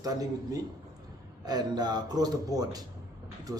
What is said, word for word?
standing with me, and uh, across the board, it was